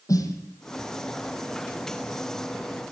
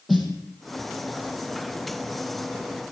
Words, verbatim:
(no speech)